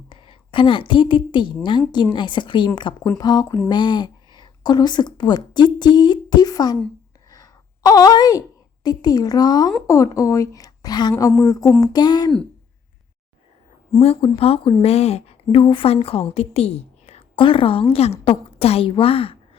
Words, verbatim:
ขณะที่ติ๊ตินั่งกินไอศครีมกับคุณพ่อคุณแม่ก็รู้สึกปวดจี๊ดๆที่ฟันโอ๊ยติ๊ติร้องโอดโอยพลางเอามือกุมแก้มเมื่อคุณพ่อคุณแม่ดูฟันของติ๊ติก็ร้องอย่างตกใจว่า